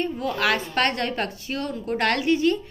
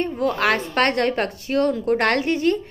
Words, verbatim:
वो आसपास जो पक्षी हो उनको डाल दीजिए।